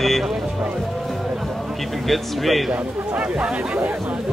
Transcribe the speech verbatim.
Keeping good speed.